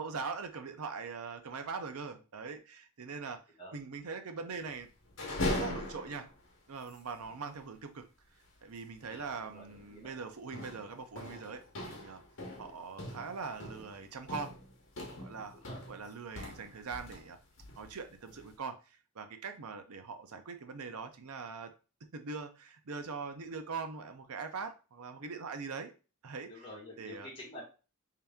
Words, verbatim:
mẫu giáo đã được cầm điện thoại, uh, cầm iPad rồi cơ. Đấy, thế nên là ừ. mình mình thấy cái vấn đề này rất là nổi trội nha, và nó mang theo hướng tiêu cực. Tại vì mình thấy là um, bây giờ phụ huynh bây giờ các bậc phụ huynh bây giờ ấy thì, uh, họ khá là lười chăm con, gọi là gọi là lười dành thời gian để uh, nói chuyện, để tâm sự với con. Và cái cách mà để họ giải quyết cái vấn đề đó chính là đưa đưa cho những đứa con một cái iPad hoặc là một cái điện thoại gì đấy. Đấy, đúng rồi, để những cái chính mà